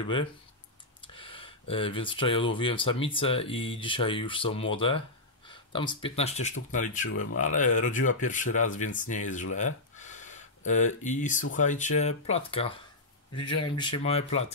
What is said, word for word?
ryby. Więc wczoraj odłowiłem samicę i dzisiaj już są młode. Tam z piętnaście sztuk naliczyłem, ale rodziła pierwszy raz, więc nie jest źle. I słuchajcie, platka. Widziałem dzisiaj małe platki.